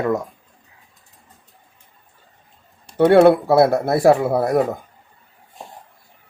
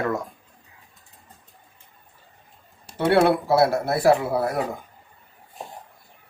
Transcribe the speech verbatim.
തൊലിയുള്ള കളയണ്ട, നൈസായിട്ടുള്ള സാധനം. ഇതുണ്ടോ,